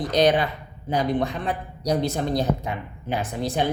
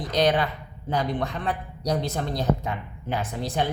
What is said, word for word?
di era Nabi Muhammad yang bisa menyehatkan. Nah, semisal